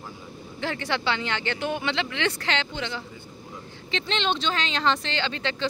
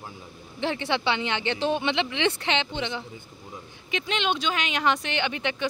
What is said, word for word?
घर के साथ पानी आ गया, तो मतलब रिस्क है पूरा का। कितने लोग जो हैं यहाँ से अभी तक